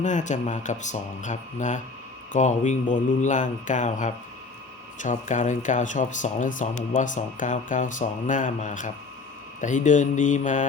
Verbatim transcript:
น่าจะมากับสองครับนะก็วิ่งบนรุ่นล่างเก้าครับชอบเก้าเล่นเก้าชอบสองเล่นสองผมว่าสอง เก้า เก้า สองหน้ามาครับแต่ที่เดินดีมา